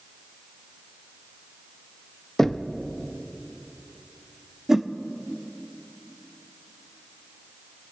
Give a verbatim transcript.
(no speech)